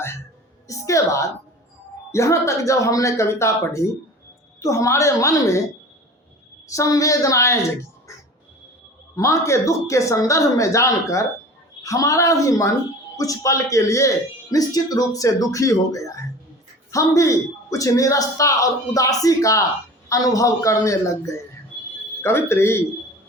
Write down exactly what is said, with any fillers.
इसके बाद यहाँ तक जब हमने कविता पढ़ी तो हमारे मन में संवेदनाएं जगी। माँ के दुख के संदर्भ में जानकर हमारा भी मन कुछ पल के लिए निश्चित रूप से दुखी हो गया है। हम भी कुछ निराशा और उदासी का अनुभव करने लग गए हैं। कवित्री